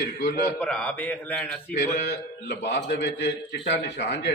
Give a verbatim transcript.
ਬਿਲਕੁਲ ਭਰਾ ਵੇਖ ਲੈਣ ਅਸੀਂ ਫਿਰ ਲਿਬਾਸ ਦੇ ਵਿੱਚ ਚਿੱਟਾ ਨਿਸ਼ਾਨ